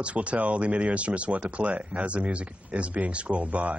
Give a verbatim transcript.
Will tell the MIDI instruments what to play as the music is being scrolled by.